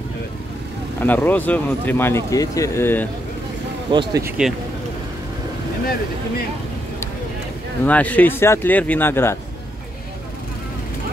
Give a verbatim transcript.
Она розовая, внутри маленькие эти э, косточки. На шестьдесят лир виноград.